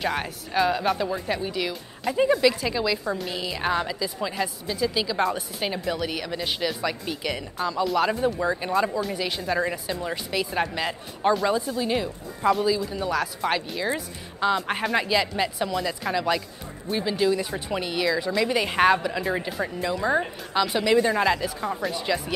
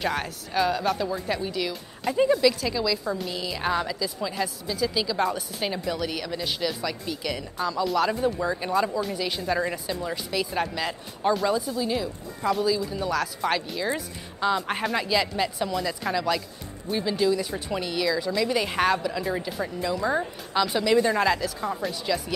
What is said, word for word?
Uh, about the work that we do. I think a big takeaway for me um, at this point has been to think about the sustainability of initiatives like Beacon. Um, a lot of the work and a lot of organizations that are in a similar space that I've met are relatively new, probably within the last five years. Um, I have not yet met someone that's kind of like, we've been doing this for twenty years, or maybe they have but under a different nomer, um, so maybe they're not at this conference just yet.